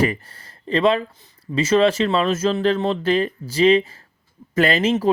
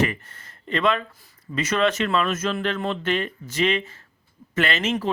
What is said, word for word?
এবার বিশ্বরাশির মানুষজনদের মধ্যে যে প্ল্যানিং